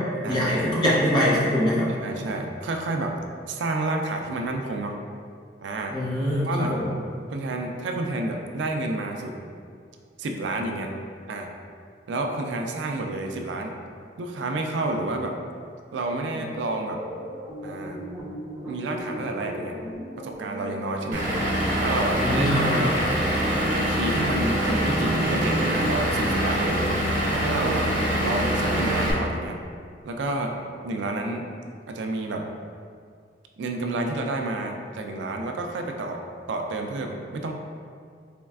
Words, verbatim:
ขยายทุกอย่างขึ้นไปถูกไหมครับใช่ใช่ค่อยๆแบบสร้างรากฐานที่มันมั่นคงเนาะอ่าว่าแบบคุณแทนถ้าคุณแทนแบบได้เงินมาสุดสิบล้านอย่างเงี้ยอ่าแล้วคุณแทนสร้างหมดเลยสิบล้านลูกค้าไม่เข้าหรือว่าแบบเราไม่ได้ลองแบบอ่ามีรากฐานตั้งแต่แรกเนี่ยประสบการณ์เรายังน้อยใช่ไหมก็ไม่ได้ทำทีที่มันทำที่จริงเก่งๆเราสิบล้านถ้าเราเราใช้หนึ่งล้านก่อนเนี่ยแล้วก็หนึ่งล้านนั้นอาจจะมีแบบเงินกำไรที่เราได้มาจากหนึ่งล้านแล้วก็ค่อยไปต่อต่อเติมเพิ่มไม่ต้อง